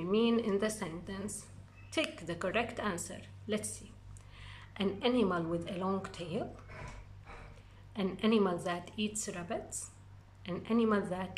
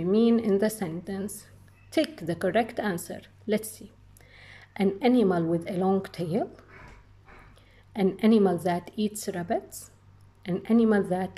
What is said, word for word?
I mean in the sentence. Tick the correct answer. Let's see. An animal with a long tail. An animal that eats rabbits. An animal that